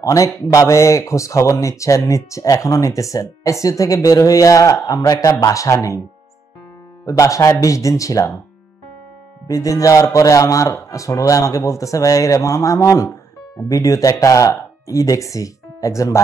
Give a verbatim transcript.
অনেকভাবে খোঁজ খবর নিচ্ছেন, এখনো নিতেছেন। আইসিইউ থেকে বের হইয়া আমরা একটা বাসা নেই, ওই বাসায় বিশ দিন ছিলাম। বিশ দিন যাওয়ার পরে আমার ছোট ভাই আমাকে বলতেছে, ভাই এমন এমন ভিডিওতে একটা ই দেখছি, একজন